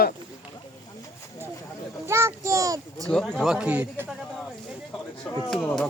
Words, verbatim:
rocket rocket